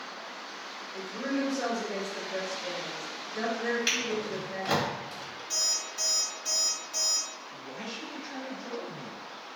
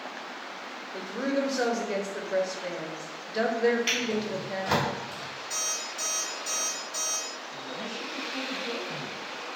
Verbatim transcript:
They threw themselves against the breastbands, dug their feet into the canal.